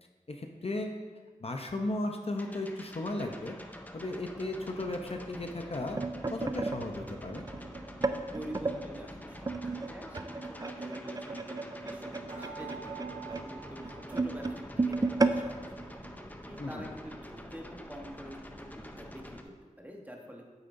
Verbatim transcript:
এক্ষেত্রে ভারসাম্য আসতে হয়তো একটু সময় লাগবে। তবে এতে ছোট ব্যবসার টিকে থাকা কতটা সহজ হতে পারে? পরিকল্পনা সামলালে সাধারণত বাধ্যবাধকতা ছোট ব্যবসাগুলো শিখে যেতে পারে। তখন কিন্তু ছোট ব্যবসাগুলো টিকে থাকা বেশ সহজ হবে। তো হুম। তারা কিন্তু দ্রুত এবং কম খরচে প্রতিযোগিতা দেখিয়ে দিতে পারে, যার ফলে